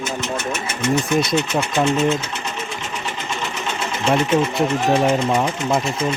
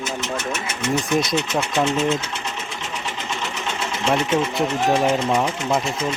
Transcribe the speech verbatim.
নিচে সেই চককান্দের বালিকা উচ্চ বিদ্যালয়ের মাঠ মাঠে চলছে